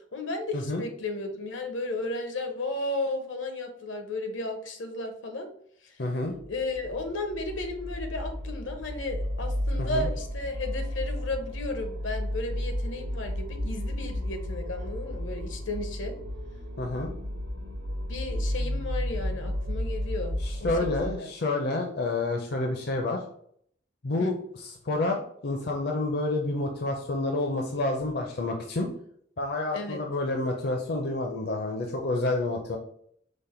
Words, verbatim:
Ama ben de Hı hiç hı. beklemiyordum. Yani böyle öğrenciler wow falan yaptılar. Böyle bir alkışladılar falan. Hı hı. Ee, ondan beri benim böyle bir aklımda hani Hı aslında hı. işte hedefleri vurabiliyorum. Ben böyle bir yeteneğim var gibi. Gizli bir yetenek, anladın mı? Böyle içten içe. Hı hı. Bir şeyim var yani, aklıma geliyor bu Şöyle, zamanlar. şöyle, e, şöyle bir şey var. Hı, Bu spora insanların böyle bir motivasyonları olması lazım başlamak için. Ben hayatımda evet. böyle bir motivasyon duymadım daha önce. Çok özel bir motivasyon.